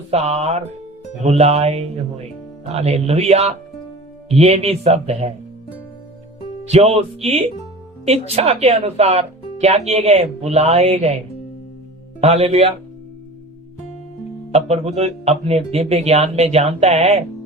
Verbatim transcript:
सार भुलाए हुए। हालेलुया, ये भी शब्द है, जो उसकी इच्छा के अनुसार क्या किए गए, बुलाए गए। हालेलुया। अब प्रभु तो अपने दिव्य ज्ञान में जानता है